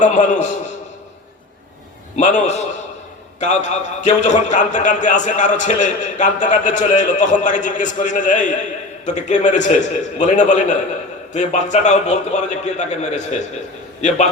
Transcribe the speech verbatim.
মানুষ মানুষ কেউ যখন কাঁদতে কাঁদতে আসে, কারো ছেলে কাঁদতে কাঁদতে চলে এলো, তখন তাকে জিজ্ঞেস করি না যে এই তোকে কে মেরেছে, বলি না বলি না? তো এই বাচ্চাটাও বলতে পারে যে কে তাকে মেরেছে।